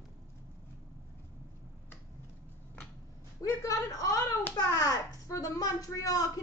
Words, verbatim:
We've got an auto fax for the Montreal